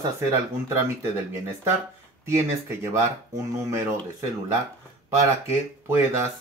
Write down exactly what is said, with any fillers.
hacer algún trámite del bienestar, tienes que llevar un número de celular para que puedas